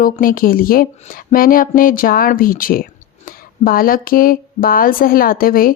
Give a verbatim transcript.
रोकने के लिए मैंने अपने जाड़ भींचे। बालक के बाल सहलाते हुए